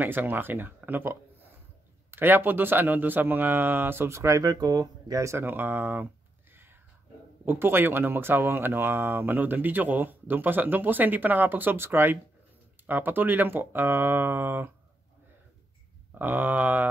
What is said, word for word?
ng isang makina. Ano po? Kaya po doon sa ano, doon sa mga subscriber ko, guys, ano, ah uh, huwag po kayong ano magsawang ano uh, manood ng video ko. Doon pa sa, doon po sa hindi pa nakapag-subscribe, uh, patuloy lang po. Uh, uh,